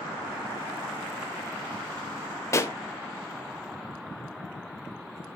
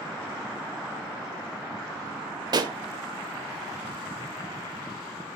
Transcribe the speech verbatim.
(no speech)